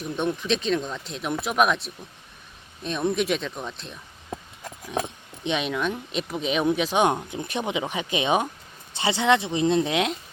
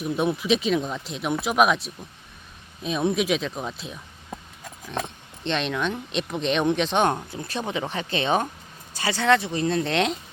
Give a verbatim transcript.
지금 너무 부대끼는 것 같아요. 너무 좁아가지고 예, 옮겨줘야 될 것 같아요. 예, 이 아이는 예쁘게 옮겨서 좀 키워보도록 할게요. 잘 살아주고 있는데